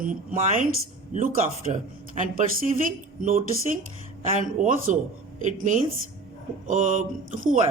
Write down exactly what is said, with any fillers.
minds look after. And perceiving, noticing, and also it means uh, who